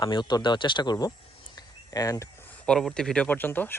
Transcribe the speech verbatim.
আমি উত্তর দেওয়ার চেষ্টা করব। অ্যান্ড পরবর্তী ভিডিও পর্যন্ত